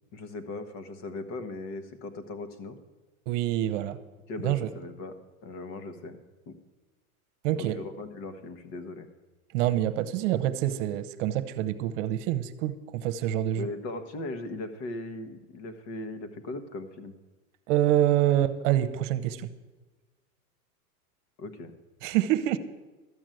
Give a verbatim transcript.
Je sais pas, enfin je savais pas, mais c'est Quentin Tarantino. Oui, voilà. Ok, bah Bien je joué. savais pas. Euh, moi je sais. Ok. Donc j'aurais pas nul un film, je suis désolé. Non, mais il n'y a pas de souci. Après, tu sais, c'est c'est comme ça que tu vas découvrir des films. C'est cool qu'on fasse ce genre de jeu. Mais Tarantino, il il a fait, il a fait, il a fait quoi d'autre comme film? Euh, allez, prochaine question. Ok.